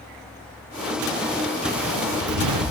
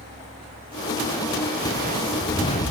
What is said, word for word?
(no speech)